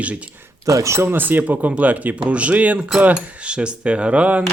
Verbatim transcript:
Так, що в нас є по комплекті? Пружинка, шестигранник.